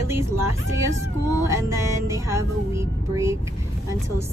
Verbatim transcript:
Riley's last day of school, and then they have a week break until